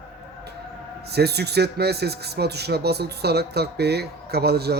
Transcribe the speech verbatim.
Ses yükseltme, ses kısma tuşuna basılı tutarak takviyeyi kapatacağız.